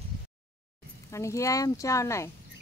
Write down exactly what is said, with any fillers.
आणि ही आहे आमची आण आहे.